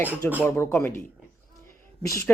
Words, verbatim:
একজন বড় বড় কমেডি, বিশেষ করে